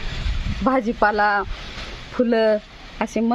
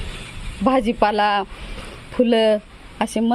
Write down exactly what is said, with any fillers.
भाजीपाला, फुलं असे